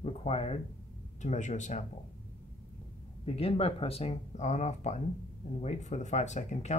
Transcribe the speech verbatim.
required to measure a sample. Begin by pressing the on-off button and wait for the five second count.